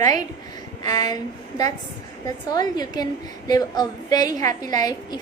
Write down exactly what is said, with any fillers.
right? And that's that's all. You can live a very happy life if